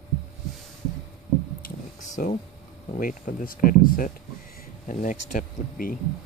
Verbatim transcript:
like so. Wait for this guy to set, and next step would be